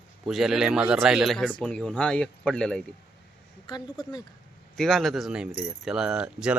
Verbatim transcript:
पूजाला माझा राहिलेला हेडफोन घेऊन हा एक पडलेला आहे ते कान दुखत नाही का ते घालतच नाही मी त्याच्यात त्याला ज्याला